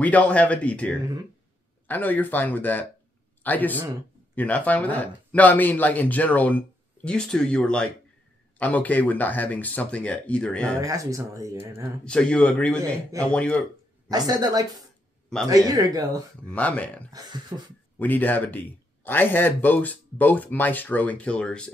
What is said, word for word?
We don't have a D tier. Mm-hmm. I know you're fine with that. I just... Mm-hmm. You're not fine with no. that? No, I mean, like, in general, used to, you were like, I'm okay with not having something at either end. No, there has to be something at either end now. So you agree with yeah, me? Yeah. I want you... To, I man. said that, like, my a man. year ago. My man. We need to have a D. I had both both Maestro and Killers